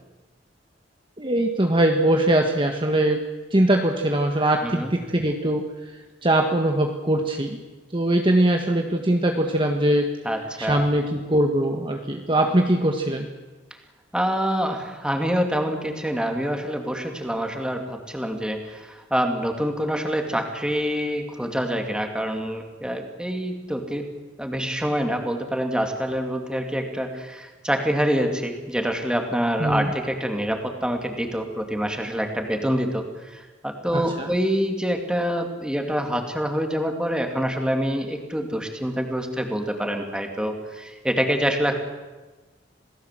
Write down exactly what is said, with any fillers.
এই তো ভাই বসে আছি। আসলে চিন্তা করছিলাম আসলে হু, আর্থিক হু। দিক থেকে একটু চাপ অনুভব করছি। তো এইটা নিয়ে আসলে একটু চিন্তা করছিলাম যে আচ্ছা। সামনে কি করব আরকি। তো আপনি কি করছিলেন? আ আমিও তেমন কিছুই না। আমিও আসলে বসেছিলাম। আসলে আর ভাবছিলাম যে আ নতুন কোনো আসলে চাকরি খোঁজা যায় কিনা। কারণ আ এই তো কি আ বেশি সময় না। বলতে পারেন যে আজকালের মধ্যে আরকি একটা চাকরি হারিয়েছি। যেটা আসলে আপনার হুম, আর্থিক একটা নিরাপত্তা আমাকে দিত। প্রতি মাসে আসলে একটা বেতন দিত। আ তো আচ্ছা। ওই যে একটা ইয়েটা হাতছাড়া হয়ে যাবার পরে এখন আসলে আমি একটু দুশ্চিন্তাগ্রস্তই বলতে পারেন ভাই। তো এটাকে যে আসলে